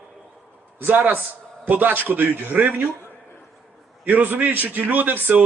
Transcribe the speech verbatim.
зараз подачку дають гривню і розуміють, що ті люди все одно